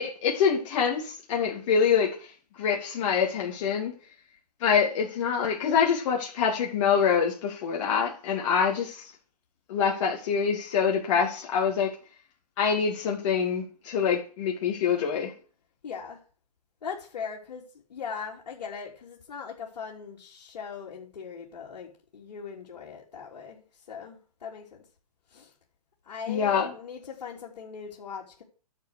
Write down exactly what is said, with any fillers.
it, it's intense and it really like grips my attention, but it's not like, because I just watched Patrick Melrose before that and I just left that series so depressed. I was like, I need something to like make me feel joy. Yeah, that's fair, because yeah, I get it, because it's not like a fun show in theory, but like you enjoy it that way, so that makes sense. I yeah. need to find something new to watch.